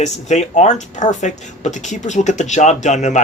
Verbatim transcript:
They aren't perfect, but the keepers will get the job done no matter